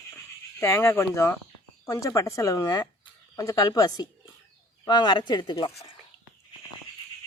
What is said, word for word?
தேங்காய் கொஞ்சம், கொஞ்சம் பட்டை செலவுங்க, கொஞ்சம் கல்பாசி. வாங்க அரைச்சி எடுத்துக்கலாம்.